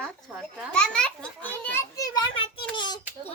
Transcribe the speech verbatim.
ছটা